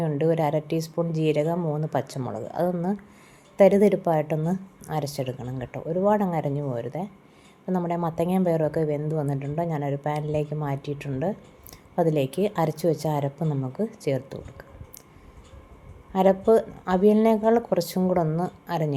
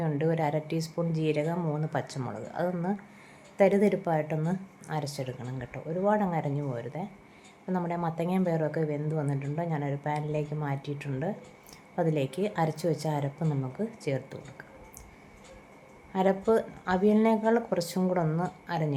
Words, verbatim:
ഉണ്ട്, ഒരു അര ടീസ്പൂൺ ജീരകം, മൂന്ന് പച്ചമുളക്. അതൊന്ന് തരിതരിപ്പായിട്ടൊന്ന് അരച്ചെടുക്കണം കേട്ടോ, ഒരുപാട് അങ്ങ് അരഞ്ഞു പോരുതേ. അപ്പോൾ നമ്മുടെ മത്തങ്ങയും പയറുമൊക്കെ വെന്ത് വന്നിട്ടുണ്ട്. ഞാനൊരു പാനിലേക്ക് മാറ്റിയിട്ടുണ്ട്. അതിലേക്ക് അരച്ച് വെച്ച അരപ്പ് നമുക്ക് ചേർത്ത് കൊടുക്കാം. അരപ്പ് അവിയലിനേക്കാൾ കുറച്ചും കൂടെ ഒന്ന് അരഞ്ഞ്